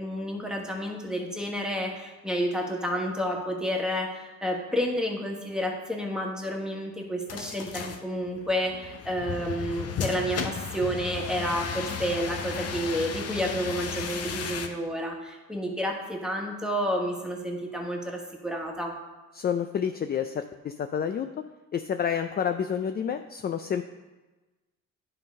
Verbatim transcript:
Un incoraggiamento del genere mi ha aiutato tanto a poter, ehm, prendere in considerazione maggiormente questa scelta che comunque, ehm, per la mia passione era forse la cosa che di cui avevo maggiormente bisogno ora. Quindi grazie tanto, mi sono sentita molto rassicurata. Sono felice di esserti stata d'aiuto e se avrai ancora bisogno di me sono sem